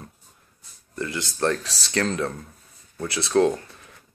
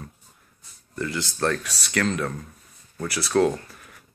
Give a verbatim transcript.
They're just like skimmed them, which is cool.